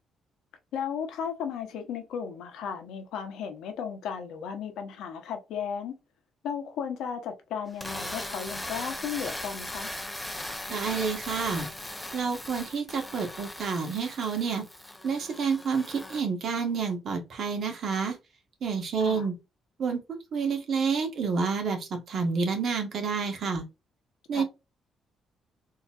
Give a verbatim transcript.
แล้วถ้าสมาชิกในกลุ่มอะค่ะมีความเห็นไม่ตรงกันหรือว่ามีปัญหาขัดแย้งเราควรจะจัดการยังไงให้เขายังกล้าช่วยเหลือกันคะได้เลยค่ะเราควรที่จะเปิดโอกาสให้เขาเนี่ยได้แสดงความคิดเห็นกันอย่างปลอดภัยนะคะอย่างเช่ค่ะนบทพูดคุยเล็กๆหรือว่าแบบสอบถามนิรนามก็ได้ค่ะในค่ะ